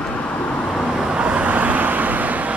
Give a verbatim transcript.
(no speech)